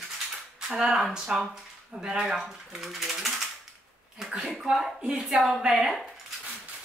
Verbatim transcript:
all'arancia. Vabbè raga, eccole qua, iniziamo bene.